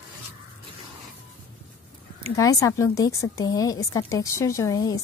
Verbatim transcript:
guys आप लोग देख सकते हैं इसका टेक्सचर जो है